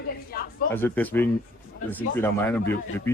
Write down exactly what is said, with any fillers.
Also deswegen sind wir der Meinung, wir, wir bieten